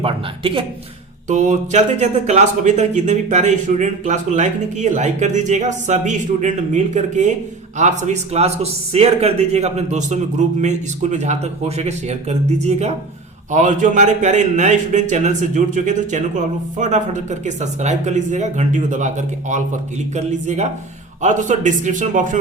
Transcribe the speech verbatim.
पढ़ना है, ठीक है। तो चलते चलते क्लास को अभी तक जितने भी प्यारे स्टूडेंट क्लास को लाइक नहीं किए लाइक कर दीजिएगा, सभी स्टूडेंट मिल करके आप सभी इस क्लास को शेयर कर दीजिएगा अपने दोस्तों में, ग्रुप में, स्कूल में, जहां तक हो सके शेयर कर दीजिएगा। और जो हमारे प्यारे नए स्टूडेंट चैनल से जुड़ चुके तो चैनल को आप फटाफट करके सब्सक्राइब कर लीजिएगा, घंटी को दबा करके ऑल पर क्लिक कर लीजिएगा। और दोस्तों डिस्क्रिप्शन बॉक्स में